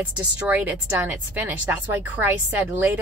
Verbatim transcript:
It's destroyed, it's done, it's finished. That's why Christ said, lay